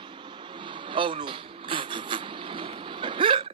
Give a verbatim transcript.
Oh no.